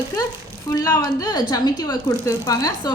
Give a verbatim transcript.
ஃபுல்லாக வந்து ஜமிக்கி ஒர்க் கொடுத்துருப்பாங்க. ஸோ